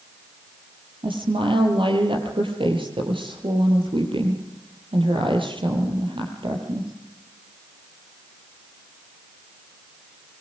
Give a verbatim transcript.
A smile lighted up her face that was swollen with weeping, and her eyes shone in the half-darkness.